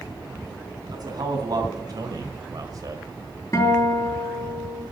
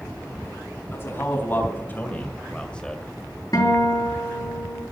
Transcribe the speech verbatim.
That's a hell of a lot of Tony well said.